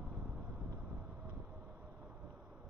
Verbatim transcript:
(no speech)